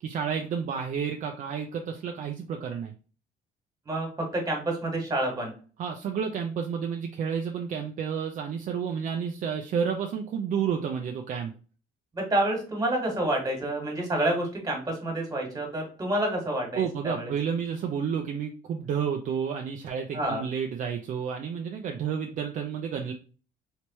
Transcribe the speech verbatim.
की शाळा एकदम बाहेर का काय का तसलं काहीच प्रकार नाही. मग फक्त कॅम्पसमध्येच शाळा पण? हां, सगळं कॅम्पसमध्ये म्हणजे खेळायचं पण कॅम्पस आणि सर्व म्हणजे आणि श शहरापासून खूप दूर होतं म्हणजे तो कॅम्प. मग त्यावेळेस तुम्हाला कसं वाटायचं? म्हणजे सगळ्या गोष्टी कॅम्पसमध्येच व्हायच्या, तर तुम्हाला कसं हो, वाटायचं बघा त्यावेळेस? पहिलं मी जसं बोललो, की मी खूप ढ होतो आणि शाळेत एकदम हां. लेट जायचो आणि म्हणजे नाही का ढ विद्यार्थ्यांमध्ये गणले